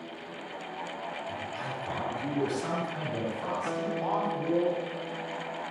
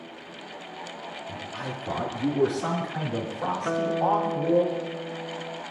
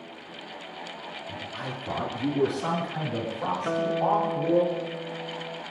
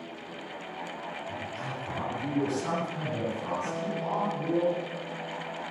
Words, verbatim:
I thought you were some kind of frosty off-world